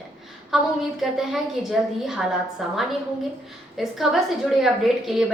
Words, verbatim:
हम उम्मीद करते हैं कि जल्द ही हालात सामान्य होंगे। इस खबर से जुड़े अपडेट के लिए